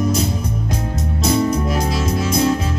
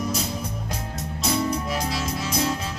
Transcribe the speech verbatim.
(no speech)